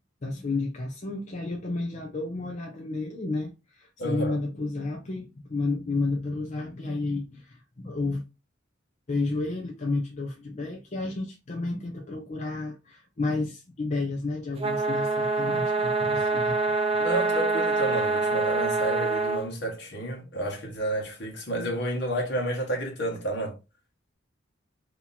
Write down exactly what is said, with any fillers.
da sua indicação, que aí eu também já dou uma olhada nele, né? Você me Aham. manda pro Zap, man- me manda pelo Zap, aí eu vejo ele, também te dou feedback, e a gente também tenta procurar mais ideias, né, de algumas dessa temática parecida. Não, tranquilo então, mano. Vou te mandar mensagem ali do nome certinho. Eu acho que ele diz na Netflix, mas eu vou indo lá que minha mãe já tá gritando, tá, mano?